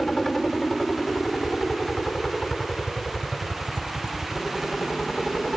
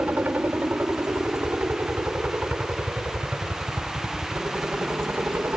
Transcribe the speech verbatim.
(no speech)